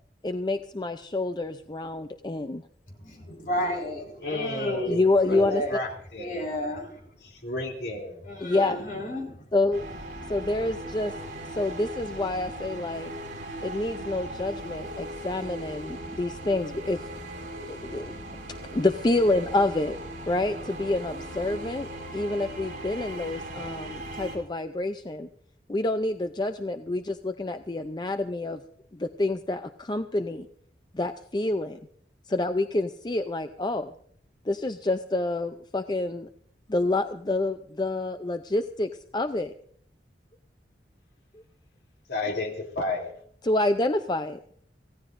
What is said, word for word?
it makes my shoulders round in. Right. Mm. You you understand? Yeah. Shrinking. Yeah. Mm-hmm. So so there's just so this is why I say like it needs no judgment examining these things. It's the feeling of it, right? To be an observant, even if we've been in those um, type of vibration, we don't need the judgment. We're just looking at the anatomy of the things that accompany that feeling so that we can see it like, oh, this is just a fucking, the lo- the the logistics of it. To identify it. To identify it.